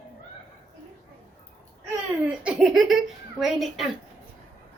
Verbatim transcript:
ወይኔ